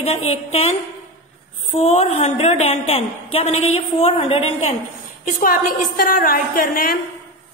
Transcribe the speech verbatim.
एक ten four hundred and ten, क्या बनेगा ये फोर हंड्रेड एंड टेन। इसको आपने इस तरह राइट करना है